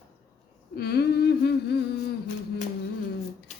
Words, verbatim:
Mm-hmm.